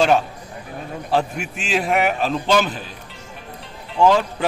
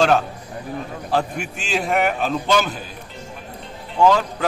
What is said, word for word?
अद्वितीय है, अनुपम है और